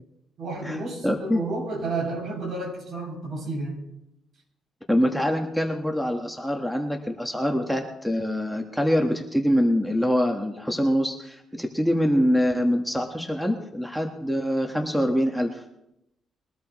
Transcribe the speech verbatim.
أوكي. ربع ثلاثة، أنا باحب أقعد أركّز بصراحة في التفاصيل يعني. طب ما تعالَ نتكلم برضه على الأسعار، عندك الأسعار بتاعة كاليار بتبتدي من اللي هو الحصان ونُص، بتبتدي من من تسعتاشر ألف لحد خمسة وأربعين ألف.